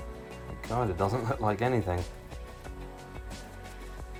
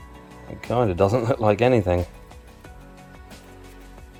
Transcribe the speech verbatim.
It kind of doesn't look like anything.